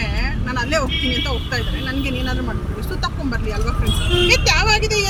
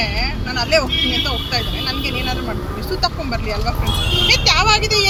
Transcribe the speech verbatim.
ನಾನು ಅಲ್ಲೇ ಹೋಗ್ತೀನಿ ಅಂತ ಹೋಗ್ತಾ ಇದ್ದಾರೆ. ನನಗೆ ಏನಾದರೂ ಮಾಡ್ತೀನಿ, ಸುತ್ತಕೊಂಬರ್ಲಿ ಅಲ್ವಾ ಫ್ರೆಂಡ್ಸ್. ಯಾವಾಗಿದೆ